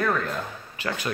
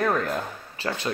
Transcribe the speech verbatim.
area. It's actually